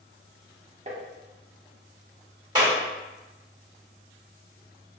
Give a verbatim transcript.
(no speech)